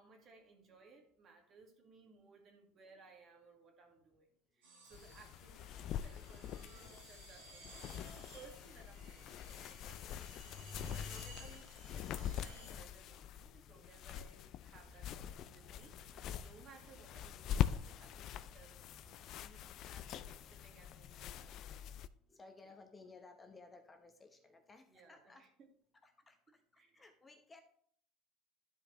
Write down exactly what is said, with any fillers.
How much I enjoy it matters to me more than where I am or what I'm doing. So the activity itself, or the doing of that, that or the person that I'm doing it with, as long as I'm doing it and I enjoy the doing, as long as I have that person with me, no matter what I'm doing, I can just tell I'm just sitting at home doing nothing. So we're gonna continue that on the other conversation, okay? Yeah. We get